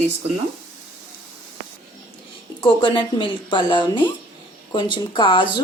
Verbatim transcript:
తీసుకుందాం. Coconut milk పలావ్ని కొంచెం కాజు